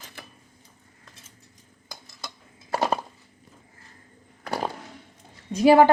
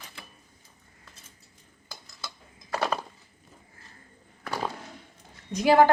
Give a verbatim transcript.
ঝিঙে বাটা